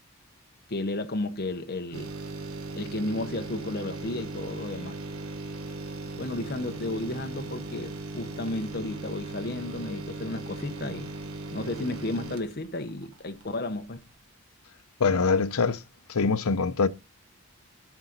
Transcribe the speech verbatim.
que él era como que el, el, el que mismo hacía su coreografía y todo lo demás. Bueno, Lisandro, te voy dejando porque justamente ahorita voy saliendo, necesito hacer unas cositas y no sé si me escribes más tardecita y ahí cuadramos, pues. Bueno, dale, Charles, seguimos en contacto.